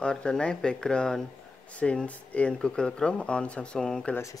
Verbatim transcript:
Or the ninth background scenes in Google Chrome on Samsung Galaxy